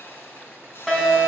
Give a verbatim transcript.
(no speech)